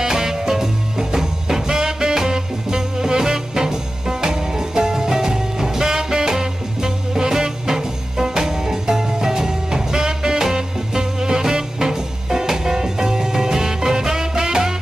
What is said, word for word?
(no speech)